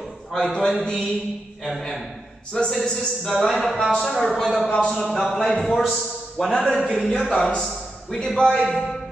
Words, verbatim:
Okay, twenty millimeters. So let's say this is the line of action or point of action of the applied force, one hundred kilonewtons. We divide